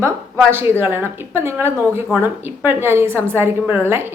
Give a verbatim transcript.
അപ്പം വാഷ് ചെയ്ത് കളയണം. ഇപ്പം നിങ്ങൾ നോക്കിക്കോണം, ഇപ്പം ഞാൻ ഈ സംസാരിക്കുമ്പോഴുള്ള